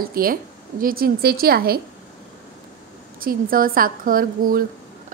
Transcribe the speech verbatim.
घालते आहे जी चिंचेची आहे। चिंच, साखर, गूळ